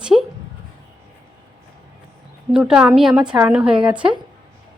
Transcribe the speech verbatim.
দুটো আমি আমার ছাড়ানো হয়ে গেছে।